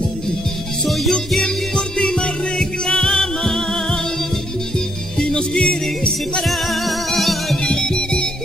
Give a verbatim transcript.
Soy yo quien por ti más reclama y nos quieren separar.